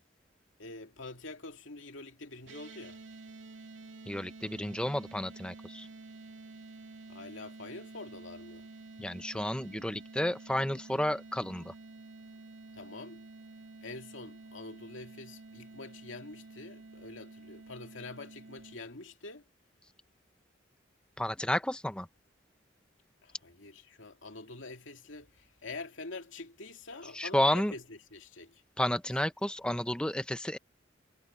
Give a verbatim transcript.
E, Panathinaikos şimdi Euroleague'de birinci oldu ya. Euroleague'de birinci olmadı Panathinaikos. Hala Final Four'dalar mı? Yani şu an Euroleague'de Final Four'a kalındı. Tamam. En son Anadolu Efes ilk maçı yenmişti. Öyle hatırlıyorum. Pardon, Fenerbahçe ilk maçı yenmişti. Panathinaikos'la mı? Hayır. Şu an Anadolu Efes'le eğer Fener çıktıysa şu Anadolu an Efes'le eşleşecek. Panathinaikos Anadolu Efes'i